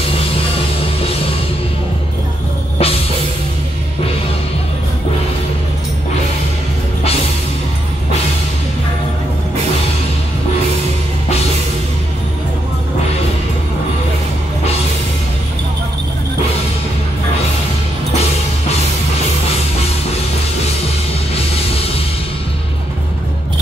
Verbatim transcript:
(no speech)